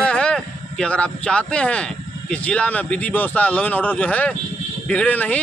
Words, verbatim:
है कि अगर आप चाहते हैं कि ज़िला में विधि व्यवस्था लॉ एंड ऑर्डर जो है बिगड़े नहीं,